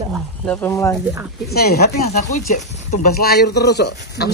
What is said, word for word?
Dapat melaju. Sehat ya, aku cek tumbas layur terus kok.